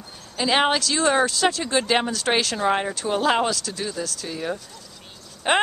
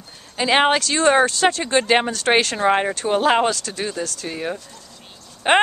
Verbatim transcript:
And Alex, you are such a good demonstration rider to allow us to do this to you.